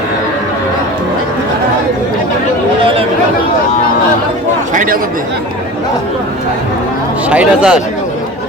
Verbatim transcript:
ষাট হাজার